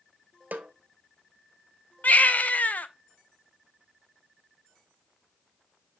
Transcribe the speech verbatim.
(no speech)